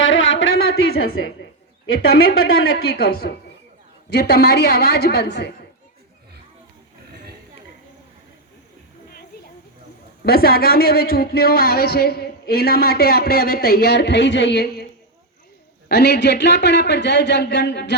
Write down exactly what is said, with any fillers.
વારો આપણામાંથી જ હશે, એ તમે બધા નક્કી કરશો, જે તમારી આવાજ બનશે. બસ આગામી હવે ચૂંટણીઓ આવે છે, એના માટે આપણે હવે તૈયાર થઈ જઈએ અને જેટલા પણ આપણે જય જન